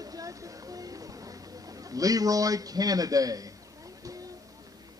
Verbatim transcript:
Leroy Canaday.